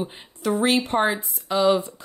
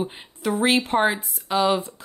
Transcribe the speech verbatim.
three parts of